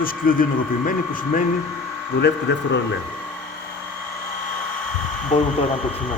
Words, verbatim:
Σκιωδιονοροποιημένη, που σημαίνει δουλεύει το δεύτερο ρολέ. Μπορούμε τώρα να το ξανά